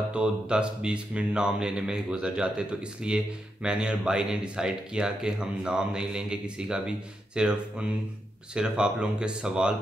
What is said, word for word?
तो दस बीस मिनट नाम लेने में गुजर जाते, तो इसलिए मैंने और भाई ने डिसाइड किया कि हम नाम नहीं लेंगे किसी का भी, सिर्फ उन सिर्फ आप लोगों के सवाल